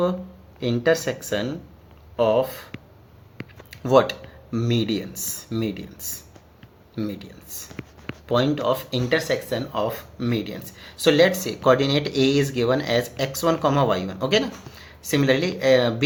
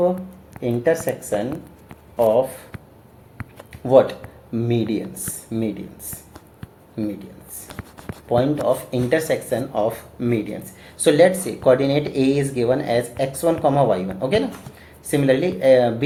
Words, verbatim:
intersection of what? Medians. Medians. Medians. Point of intersection of medians. So let's say coordinate A is given as x one comma y one. Okay, na? Similarly, uh, B